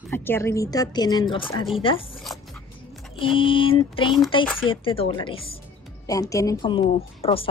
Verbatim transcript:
Aquí arribita tienen los Adidas en treinta y siete dólares. Vean, tienen como rosa.